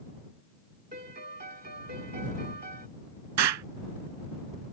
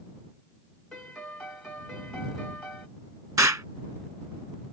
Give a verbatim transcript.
(no speech)